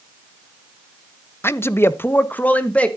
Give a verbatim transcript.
I'm to be a poor crawling pig.